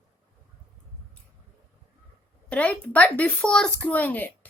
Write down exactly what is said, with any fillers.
right? But before screwing it,